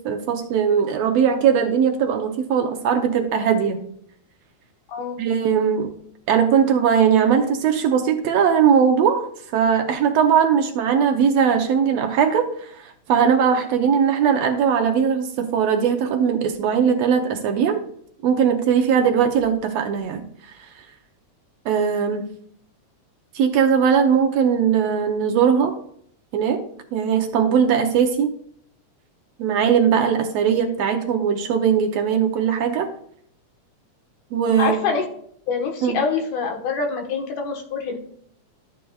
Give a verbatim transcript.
في فصل ربيع كده الدنيا بتبقى لطيفة والأسعار بتبقى هادية. اه. أم، أنا كنت ب- يعني عملت سيرش بسيط كده عن الموضوع، فإحنا طبعا مش معانا فيزا شنجن أو حاجة، فهنبقى محتاجين إن إحنا نقدم على فيزا السفارة. دي هتاخد من أسبوعين لثلاث أسابيع. ممكن نبتدي فيها دلوقتي لو اتفقنا يعني. أم، في كذا بلد ممكن آه، نزورها هناك، يعني اسطنبول ده أساسي. المعالم بقى الأثرية بتاعتهم والشوبينج كمان وكل حاجة. و عارفة نفسي نفسي قوي في أجرب مكان كده مشهور هنا.